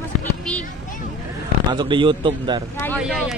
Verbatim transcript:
Mas creepy. Masuk di YouTube ntar. Oh iya iya.